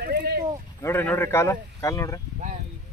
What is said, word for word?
ನೋಡ್ರಿ ನೋಡ್ರಿ ಕಾಲ ಕಾಲ್ ನೋಡ್ರಿ